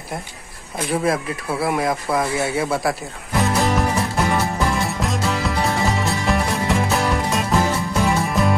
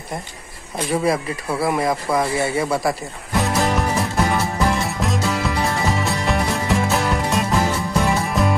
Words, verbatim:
और जो भी अपडेट होगा मैं आपको आगे आगे बताते रहूँगा।